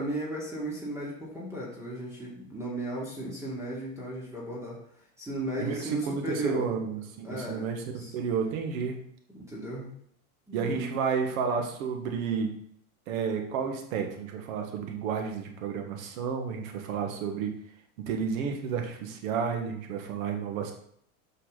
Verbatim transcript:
Para mim vai ser o ensino médio por completo. A gente nomear o ensino médio, então a gente vai abordar ensino médio e ensino superior. Terceiro ano, assim, é, ensino médio e ensino superior, entendi. Entendeu? E a gente vai falar sobre é, qual stack? A gente vai falar sobre linguagens de programação, a gente vai falar sobre inteligências artificiais, a gente vai falar em novas